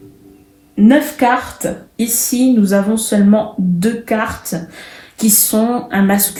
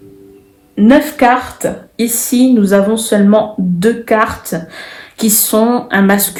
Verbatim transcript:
neuf cartes. Ici, nous avons seulement deux cartes qui sont un masculin